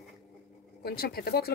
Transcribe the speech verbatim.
కొంచెం పెద్ద బాక్స్